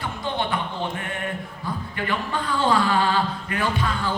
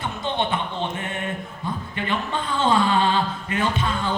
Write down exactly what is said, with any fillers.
咁多個答案咧嚇，又有貓啊，又有豹。